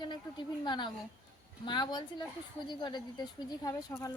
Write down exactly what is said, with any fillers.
জন্য একটু টিফিন বানাবো। মা বলছিল একটু সুজি করে দিতে, সুজি খাবে সকাল